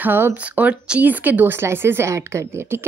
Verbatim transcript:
Herbs और चीज़ के दो स्लाइसेस ऐड कर दिए, ठीक है।